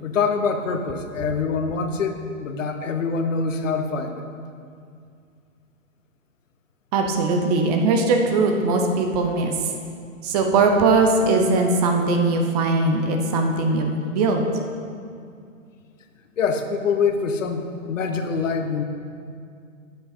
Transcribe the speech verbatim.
We're talking about purpose. Everyone wants it, but not everyone knows how to find it. Absolutely. And here's the truth most people miss. So, purpose isn't something you find, it's something you build. Yes, people wait for some magical lightning